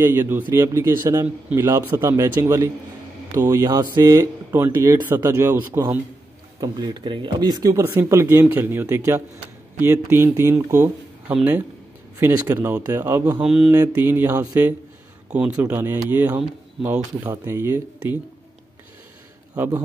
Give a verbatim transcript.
ये दूसरी एप्लीकेशन है मिलाप सतह मैचिंग वाली। तो यहाँ से अट्ठाईस सतह जो है उसको हम कंप्लीट करेंगे। अब इसके ऊपर सिंपल गेम खेलनी होती है। क्या ये तीन तीन को हमने फिनिश करना होता है। अब हमने तीन यहाँ से कौन से उठाने हैं, ये हम माउस उठाते हैं ये तीन। अब